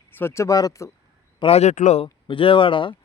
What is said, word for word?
స్వచ్ఛ భారత్ ప్రాజెక్టులో విజయవాడ